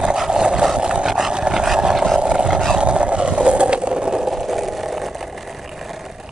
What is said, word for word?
(no speech)